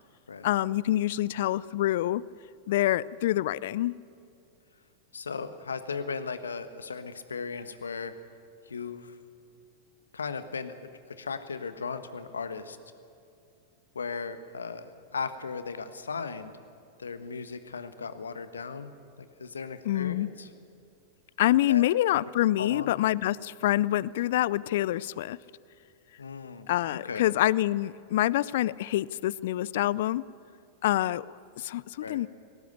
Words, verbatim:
Right. Um, you can usually tell through their through the writing. So, has there been like a, a certain experience where you've kind of been a- attracted or drawn to an artist where uh, after they got signed, their music kind of got watered down? Like, is there an Mm. experience I mean, that maybe not for caught me, on? but my best friend went through that with Taylor Swift. Mm, Uh, okay, 'cause I mean, my best friend hates this newest album. Uh, some something right.